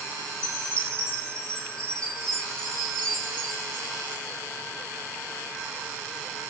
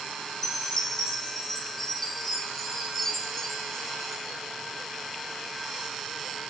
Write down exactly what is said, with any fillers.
(no speech)